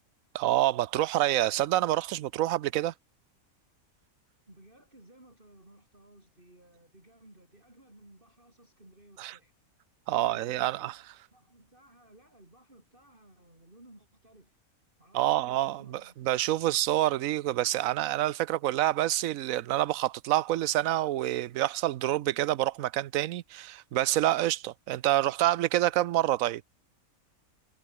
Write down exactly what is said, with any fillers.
اه مطروح رايقة، صدق انا ما روحتش مطروح قبل كده. بجد ازاي ما ت- ما رحتهاش؟ دي دي جامده، دي اجمد من بحر اصلا اسكندريه والساحل. اه هي انا. البحر بتاعها، لا البحر بتاعها لونه مختلف، معرفش اه ليه. اه ب- بشوف الصور دي، بس انا انا الفكرة كلها بس ال- ان انا بخطط لها كل سنة وبيحصل دروب كده بروح مكان تاني. بس لا قشطة، انت رحتها قبل كده كام مرة طيب؟